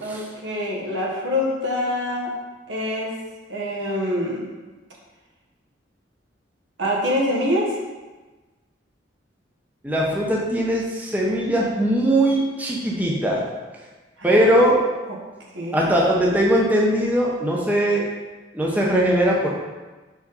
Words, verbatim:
Ok, la fruta es... em, ah, ¿tiene semillas? La fruta tiene semillas muy chiquititas, pero Ok. hasta donde tengo entendido, no se, no se regenera por,